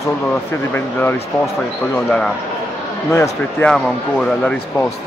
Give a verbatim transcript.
Solo da Fiat dipende dalla risposta che Torino darà. Noi aspettiamo ancora la risposta